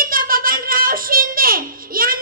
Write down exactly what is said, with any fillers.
बबनराव शिंदे यांना